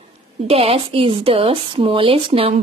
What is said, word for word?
Dash is the smallest number